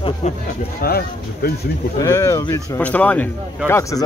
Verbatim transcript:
Detencija nikog. Evo, vi ćemo. Poštovanje, kako se